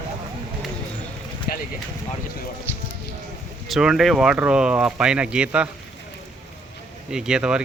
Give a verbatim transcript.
చూడండి వాటర్ పైన గీత, ఈ గీత వరకు